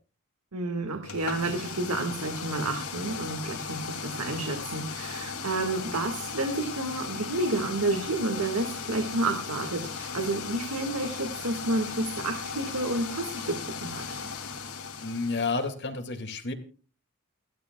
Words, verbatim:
Hm, okay, ja, dann werde ich auf diese Anzeichen mal achten und vielleicht kann ich das besser einschätzen. Ähm, was, wenn sich da weniger engagieren und der Rest vielleicht nur abwartet? Also wie verhindere ich jetzt, dass man feste aktive und passive Gruppen hat? Hm, ja, das kann tatsächlich schwierig